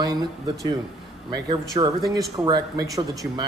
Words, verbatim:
the tune. Make sure everything is correct. Make sure that you match